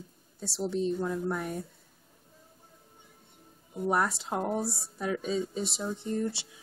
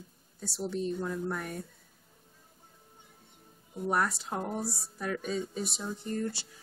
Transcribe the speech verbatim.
this will be one of my last hauls that is so huge.